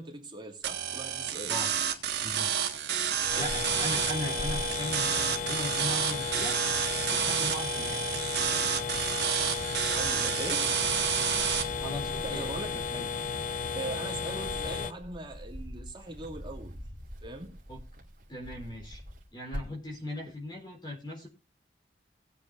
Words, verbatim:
انت ليك سؤال صح؟ كل واحد ليه سؤال. لا انا انا انا خلاص ايوه بقول لك انا سؤال وانت سؤال لحد ما الصح يجاوب الاول، فاهم؟ اوكي تمام ماشي، يعني انا احط اسم لاعب في دماغي وانت في نفس